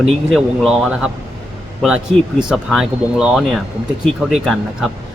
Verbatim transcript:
วันนี้เรียกวงล้อนะครับเวลาคีบคือสะพานกับวงล้อเนี่ยผมจะคีบเข้าด้วยกันนะครับ